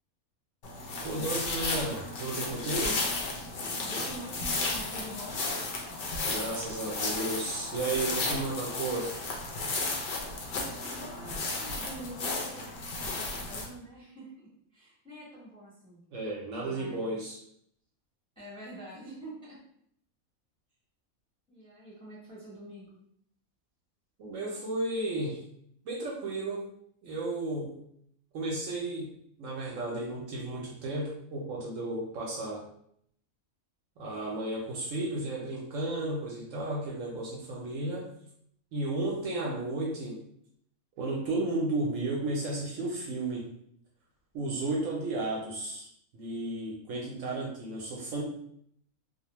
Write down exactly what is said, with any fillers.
Graças a Deus. E aí, turma da cor? Nem é tão bom assim. É, nada de bom isso. É verdade. E aí, como é que foi seu domingo? O meu foi bem tranquilo. Eu comecei, na verdade, não tive muito tempo por conta de eu passar a manhã com os filhos, né, brincando, coisa e tal, aquele negócio em família. E ontem à noite, quando todo mundo dormiu, eu comecei a assistir um filme, Os Oito Odiados, de Quentin Tarantino. Eu sou fã.